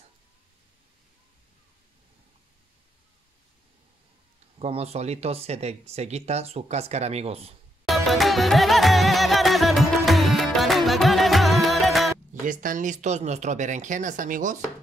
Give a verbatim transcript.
Como solito se, de, se quita su cáscara, amigos. Y están listos nuestros berenjenas, amigos.